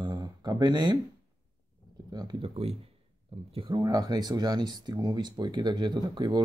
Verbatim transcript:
kabiny. Je to nějaký takový, tam v těch novinách nejsou žádný ty gumové spojky, takže je to takový